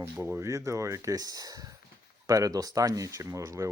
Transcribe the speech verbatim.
Було відео якесь передостаннє, чи можливо